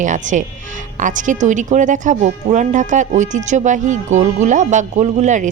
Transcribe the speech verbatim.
আছে। আজকে তৈরি করে দেখাবো পুরান ঢাকার ঐতিহ্যবাহী গোলগুলা বা গোলগুলা